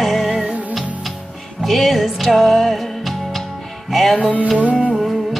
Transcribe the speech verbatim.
is dark and the moon